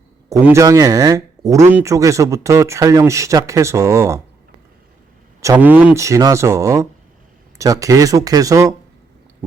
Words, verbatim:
공장의 오른쪽에서부터 촬영 시작해서 정문 지나서 자 계속해서